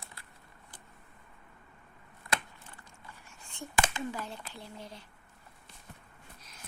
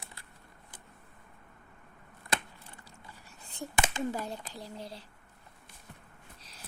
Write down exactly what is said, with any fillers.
Sıktım böyle kalemleri.